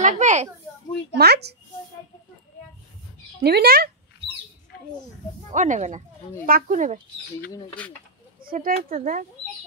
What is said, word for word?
লাগবে মাছ নিবি না ও নেবে না পাক্কু নেবে সেটাই তো দেখ